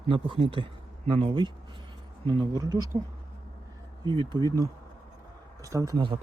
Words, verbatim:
напихнути на новий, на нову релюшку і відповідно поставити назад.